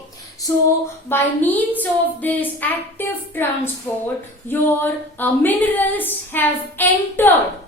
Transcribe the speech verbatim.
So by means of this active transport, your uh, minerals have entered